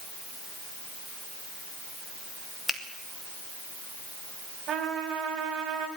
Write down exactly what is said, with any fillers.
(no speech)